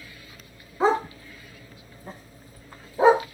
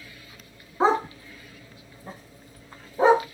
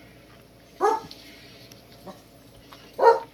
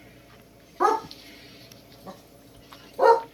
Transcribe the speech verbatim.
(no speech)